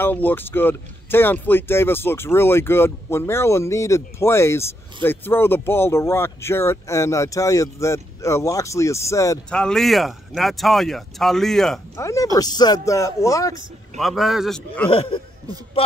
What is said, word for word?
looks good. Tayon Fleet-Davis looks really good. When Maryland needed plays, they throw the ball to Rock Jarrett, and I tell you that uh, Loxley has said... Talia, not Talia, Talia. I never said that, Lox. My bad, just... Uh,